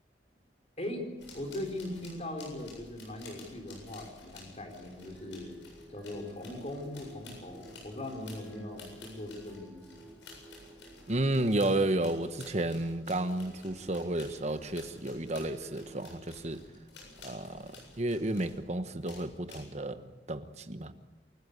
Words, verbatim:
哎，我最近听到一个就是蛮有趣的话题和概念，就是叫做同工不同酬。我不知道你有没有听过这个名词？嗯，有有有，我之前刚出社会的时候，确实有遇到类似的状况，就是呃，因为因为每个公司都会有不同的等级嘛，